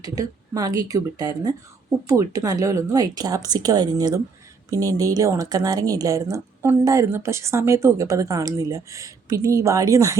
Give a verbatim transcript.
ഇട്ടിട്ട് Maggi cube ഇട്ടായിരുന്നു, ഉപ്പും ഇട്ട് നല്ലപോലെ ഒന്ന് വഴറ്റി. ക്യാപ്സിക്കം അരിഞ്ഞതും, പിന്നെ എൻ്റെ കയ്യിൽ ഉണക്കനാരങ്ങ ഇല്ലായിരുന്നു, ഉണ്ടായിരുന്നു പക്ഷെ സമയത്ത് നോക്കിയപ്പോൾ അത് കാണുന്നില്ല. പിന്നെ ഈ വാടിയ